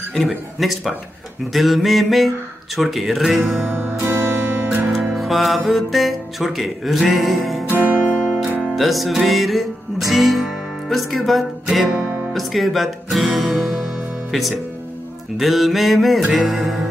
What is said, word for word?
anyway next part दिल में मैं छोड़ के रे ख्वाब ते छोड़ के रे तस्वीर जी उसके बाद एम उसके बाद ई फिर से दिल में मेरे